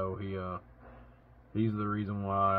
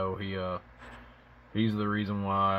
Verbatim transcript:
He uh he's the reason why